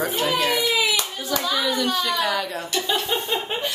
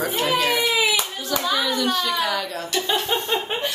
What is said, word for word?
Just like there is in Chicago.